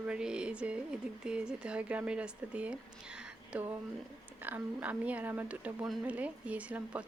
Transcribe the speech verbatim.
বাড়ি এই যে এদিক দিয়ে যেতে হয় গ্রামের রাস্তা দিয়ে। তো আমি আর আমার দুটো বোন মিলে গিয়েছিলাম পথ